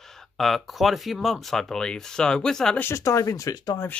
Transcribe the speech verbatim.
uh, quite a few months, I believe. So with that, let's just dive into it. Let's dive